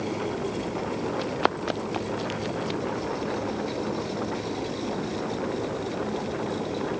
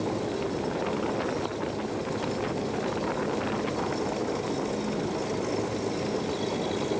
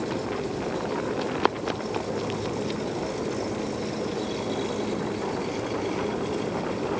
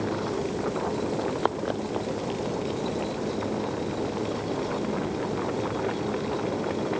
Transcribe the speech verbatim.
(no speech)